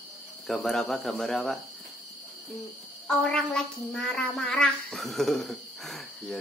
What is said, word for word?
Gambar apa? Gambar apa? Orang lagi marah-marah. Iya.